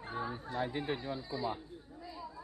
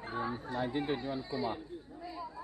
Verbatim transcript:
nineteen twenty-one Kuma.